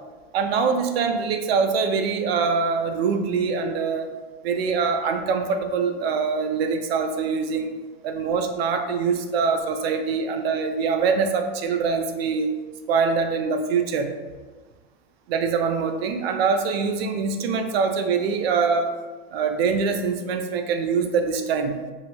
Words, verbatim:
And now this time lyrics also very uh, rudely and uh, very uh, uncomfortable uh, lyrics also using that most not to use the society and uh, the awareness of children we spoil that in the future. That is the one more thing. And also using instruments also very uh, uh, dangerous instruments we can use that this time.